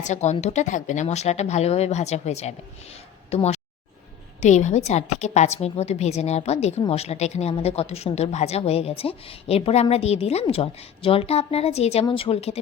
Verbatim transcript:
কাঁচা গন্ধটা থাকবে না, মশলাটা ভালোভাবে ভাজা হয়ে যাবে। তো তো এইভাবে চার থেকে পাঁচ মিনিট মতো ভেজে নেওয়ার পর দেখুন মশলাটা এখানে আমাদের কত সুন্দর ভাজা হয়ে গেছে। এরপরে আমরা দিয়ে দিলাম জল। জলটা আপনারা যে যেমন ঝোল খেতে